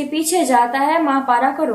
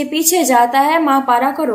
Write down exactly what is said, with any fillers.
पीछे जाता है, माँ पारा करो।